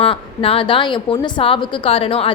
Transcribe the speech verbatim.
நான் தான் என் பொண்ணு சாவுக்கு காரணம்.